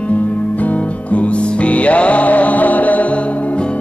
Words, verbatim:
Cosfiara